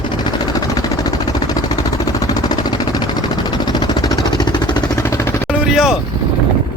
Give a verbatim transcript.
Rio.